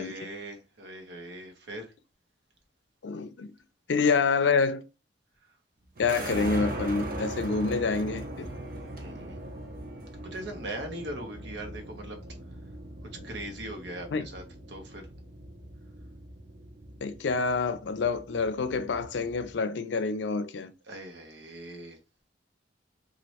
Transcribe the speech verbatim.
ਹੋਏ ਹੋਏ ਹੋਏ फिर फिर यार क्या करेंगे अपन ऐसे घूमने जाएंगे कुछ ऐसा नया नहीं करोगे कि यार देखो मतलब कुछ क्रेजी हो गया है आपके नहीं साथ तो फिर भाई क्या मतलब लड़कों के पास जाएंगे फ्लर्टिंग करेंगे और क्या अरे